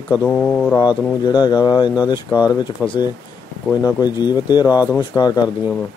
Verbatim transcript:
ਕਦੋਂ ਰਾਤ ਨੂੰ ਜਿਹੜਾ ਹੈਗਾ ਵਾ ਇਹਨਾਂ ਦੇ ਸ਼ਿਕਾਰ ਵਿੱਚ ਫਸੇ ਕੋਈ ਨਾ ਕੋਈ ਜੀਵ, ਤੇ ਰਾਤ ਨੂੰ ਸ਼ਿਕਾਰ ਕਰਦੀਆਂ ਵਾ।